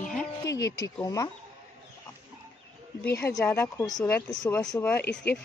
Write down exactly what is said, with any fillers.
है ये टिकोमा बेहद ज़्यादा खूबसूरत। सुबह सुबह इसके